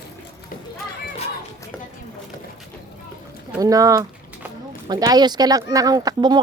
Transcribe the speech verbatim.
Uno. Mag-ayos ka lang ng takbo mo.